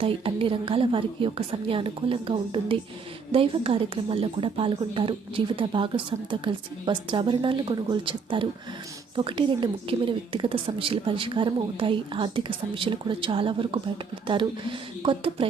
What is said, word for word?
అవుతాయి. అన్ని రంగాల వారికి యొక్క సమయం అనుకూలంగా ఉంటుంది. దైవ కార్యక్రమాల్లో కూడా పాల్గొంటారు. జీవిత భాగస్వామితో కలిసి వస్త్రాభరణాలను కొనుగోలు చేస్తారు. ఒకటి రెండు ముఖ్యమైన వ్యక్తిగత సమస్యలు పరిష్కారం అవుతాయి. ఆర్థిక సమస్యలు కూడా చాలా వరకు బయటపడతారు. కొత్త